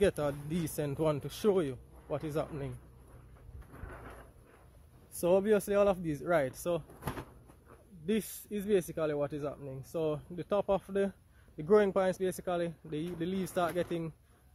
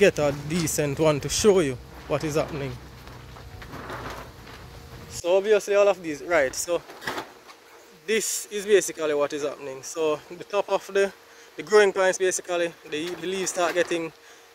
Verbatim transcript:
get a decent one to show you what is happening. So obviously all of these, right, so this is basically what is happening. So the top of the, the growing plants, basically the, the leaves start getting